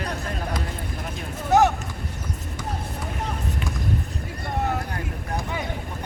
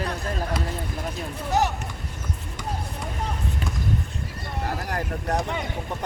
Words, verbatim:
Lakas yun.